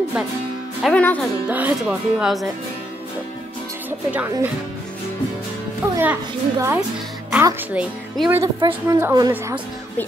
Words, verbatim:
but everyone else has a dodgeball. Who has it? Super done. Oh yeah, you guys. Actually, we were the first ones on this house. We